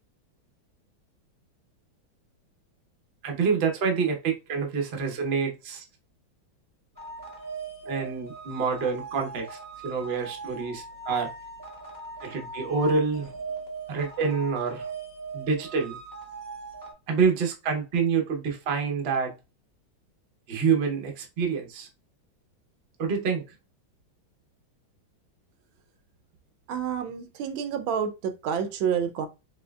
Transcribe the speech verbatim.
I believe that's why the epic kind of just resonates in modern contexts, you know, where stories are, let it be oral, written, or digital. I believe just continue to define that human experience. What do you think? Um, thinking about the cultural co-